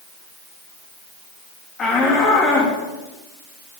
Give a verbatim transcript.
Ah!